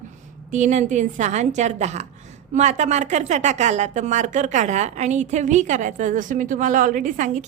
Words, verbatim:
तीन आणि तीन सहा आणि चार दहा. मग आता मार्करचा टाका आला तर मार्कर काढा आणि इथे व्ही करायचा. जसं मी तुम्हाला ऑलरेडी सांगितलं